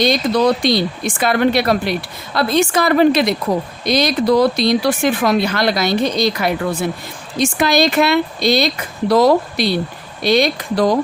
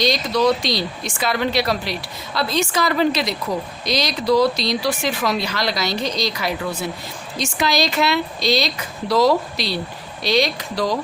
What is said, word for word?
एक दो तीन इस कार्बन के कंप्लीट। अब इस कार्बन के देखो एक दो तीन, तो सिर्फ हम यहाँ लगाएंगे एक हाइड्रोजन। इसका एक है एक दो तीन, एक दो